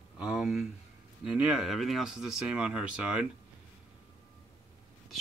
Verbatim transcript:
Um, and yeah, everything else is the same on her side.